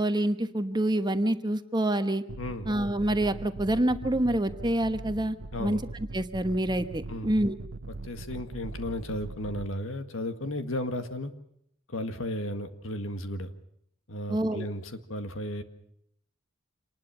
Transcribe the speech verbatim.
చూసుకోవాలి, ఇంటి ఫుడ్డు ఇవన్నీ చూసుకోవాలి. హ్మ్. ఆహ్, మరి అక్కడ కుదరనప్పుడు మరి వచ్చేయాలి కదా! అవును. మంచి పని చేశారు మీరైతే. హ్మ్. హ్మ్. వచ్చేసి ఇంక ఇంట్లోనే చదువుకున్నాను అలాగా. చదువుకొని ఎగ్జామ్ రాసాను. క్వాలిఫై అయ్యాను. ప్రిలిమ్స్ గూడా. ఆహ్, ఓహ్! ప్రిలిమ్స్ క్వాలిఫై అయ్యి